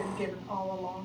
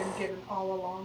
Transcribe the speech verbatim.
been given all along.